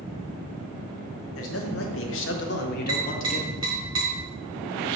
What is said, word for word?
There's nothing like being shoved along when you don't want to get...